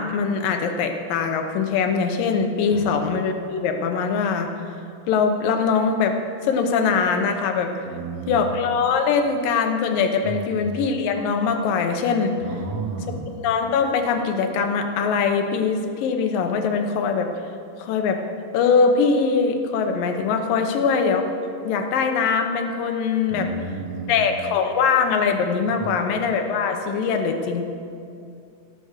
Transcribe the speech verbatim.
มันอาจจะแตกต่างกับคุณแชมป์อย่างเช่นปีสองมันจะมีแบบประมาณว่าเรารับน้องแบบสนุกสนานนะคะแบบหยอกล้อเล่นกันส่วนใหญ่จะเป็นฟีลเป็นพี่เลี้ยงน้องมากกว่าอย่างเช่นอ๋อสมมติน้องต้องไปทำกิจกรรมอะไรปีพี่ปีสองก็จะเป็นคอยแบบคอยแบบเออพี่คอยแบบหมายถึงว่าคอยช่วยเดี๋ยวอยากได้น้ำเป็นคนแบบอืมแจกของว่างอะไรแบบนี้มากกว่าไม่ได้แบบว่าซีเรียสหรือจริง